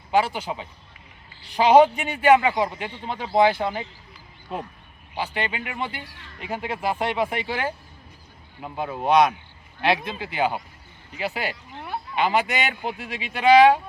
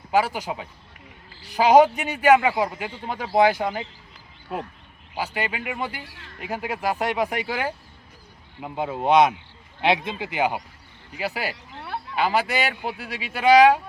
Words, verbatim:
পারো তো সবাই? সহজ জিনিস দিয়ে আমরা করবো, যেহেতু তোমাদের বয়স অনেক কম। পাঁচটা ইভেন্টের মধ্যে এখান থেকে যাচাই বাছাই করে নাম্বার ওয়ান একজনকে দেওয়া হবে, ঠিক আছে? আমাদের প্রতিযোগিতারা